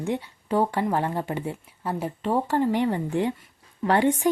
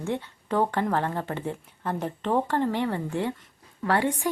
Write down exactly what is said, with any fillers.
வந்து டோக்கன் வழங்கப்படுது. அந்த டோக்கனுமே வந்து வரிசை